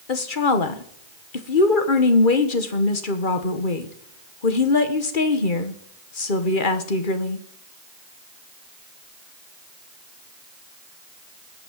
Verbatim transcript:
Estralla, if you were earning wages from Mister Robert Wade, would he let you stay here? Sylvia asked eagerly.